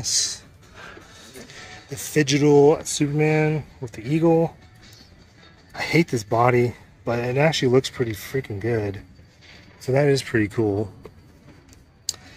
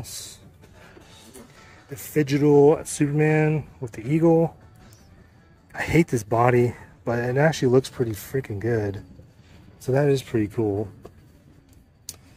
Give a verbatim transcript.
The Fidgetal Superman with the eagle. I hate this body, but it actually looks pretty freaking good. So that is pretty cool.